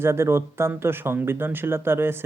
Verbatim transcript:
যাদের অত্যন্ত সংবেদনশীলতা রয়েছে